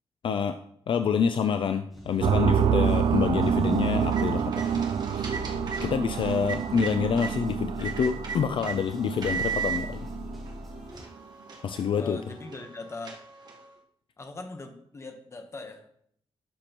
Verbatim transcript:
Uh, uh, bulannya sama kan, uh, misalkan uh, pembagian dividennya April. Kita bisa ngira-ngira nggak sih dividen itu bakal ada dividen trap atau enggak? Masih dua uh, tuh. Jadi dari data, aku kan udah lihat data ya.